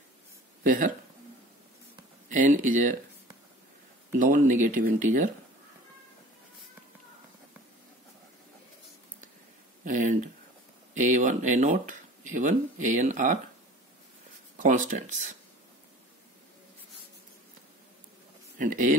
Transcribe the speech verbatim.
where n is a non-negative integer and a one, a naught, a one, a n are constants, and a